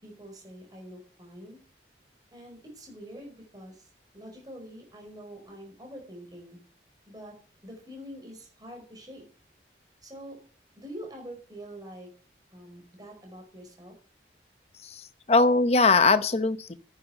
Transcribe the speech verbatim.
People say I look fine. And it's weird because logically I know I'm overthinking, but the feeling is hard to shake. So, do you ever feel like um, that about yourself? Oh, yeah, absolutely.